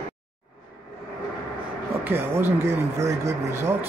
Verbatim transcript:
Okay, I wasn't getting very good results